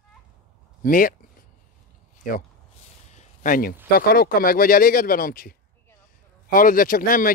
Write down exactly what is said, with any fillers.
Miért? Jó. Menjünk. Takarokkal meg vagy elégedve, Nomcsi? Igen, abszolút. Hallod, de csak nem megy.